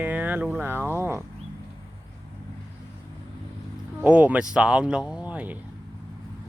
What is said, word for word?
รู้แล้วโอ้ไม่สาวน้อย